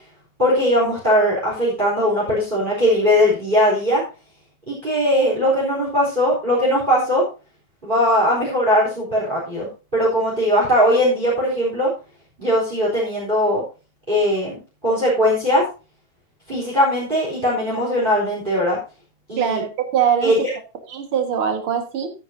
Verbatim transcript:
porque íbamos a estar afectando a una persona que vive del día a día y que lo que no nos pasó, lo que nos pasó va a mejorar súper rápido. Pero como te digo, hasta hoy en día, por ejemplo, yo sigo teniendo eh, consecuencias físicamente y también emocionalmente, ¿verdad? Y Claro, te quedaron ella, cicatrices o algo así.